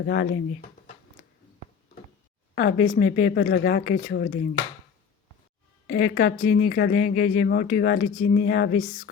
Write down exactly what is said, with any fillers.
लगा लेंगे। अब इसमें पेपर लगा के छोड़ देंगे। एक कप चीनी का लेंगे, ये मोटी वाली चीनी है। अब इसको